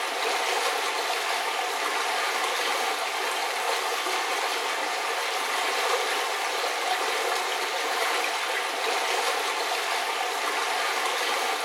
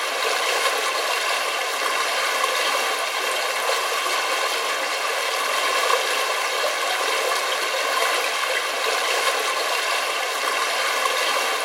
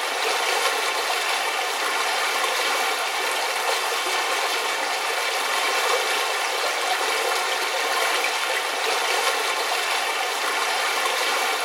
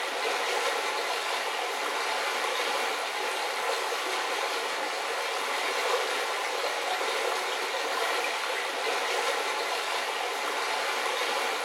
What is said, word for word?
(no speech)